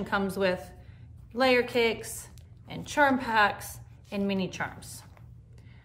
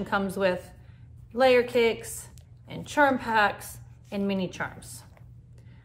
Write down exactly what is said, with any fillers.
It comes with layer cakes and charm packs and mini charms.